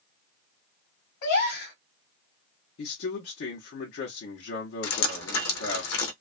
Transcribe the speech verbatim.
He still abstained from addressing Jean Valjean in his path.